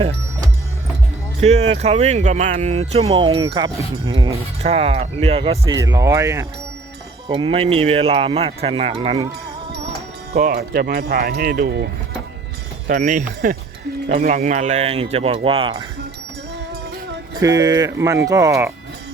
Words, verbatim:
คือเขาวิ่งประมาณชั่วโมงครับค่าเรือก็สี่ร้อยผมไม่มีเวลามากขนาดนั้นก็จะมาถ่ายให้ดูตอนนี้กำลังมาแรงจะบอกว่าคือมันก็